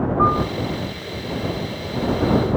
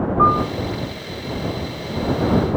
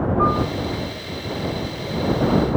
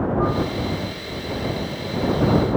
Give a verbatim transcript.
(no speech)